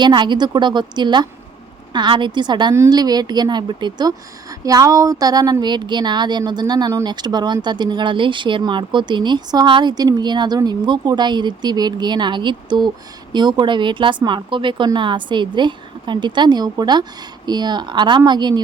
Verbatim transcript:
ಏನಾಗಿದ್ದು ಕೂಡ ಗೊತ್ತಿಲ್ಲ. ಆ ರೀತಿ ಸಡನ್ಲಿ ವೇಟ್ ಗೇನ್ ಆಗಿಬಿಟ್ಟಿತ್ತು. ಯಾವ ಥರ ನಾನು ವೇಟ್ ಗೇನ್ ಆದೆ ಅನ್ನೋದನ್ನು ನಾನು ನೆಕ್ಸ್ಟ್ ಬರುವಂಥ ದಿನಗಳಲ್ಲಿ ಶೇರ್ ಮಾಡ್ಕೋತೀನಿ. ಸೊ ಆ ರೀತಿ ನಿಮಗೇನಾದರೂ ನಿಮಗೂ ಕೂಡ ಈ ರೀತಿ ವೇಟ್ ಗೇನ್ ಆಗಿತ್ತು, ನೀವು ಕೂಡ ವೇಟ್ ಲಾಸ್ ಮಾಡ್ಕೋಬೇಕು ಅನ್ನೋ ಆಸೆ ಇದ್ದರೆ ಖಂಡಿತ ನೀವು ಕೂಡ ಆರಾಮಾಗಿ ನೀವು